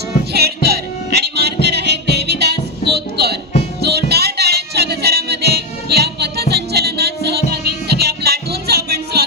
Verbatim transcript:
खेडकर आणि मार्कर आहेत देविदास कोतकर. जोरदार टाळ्यांच्या गजरामध्ये या पथसंचलनात सहभागी सगळ्या प्लाटूनचं आपण स्वागत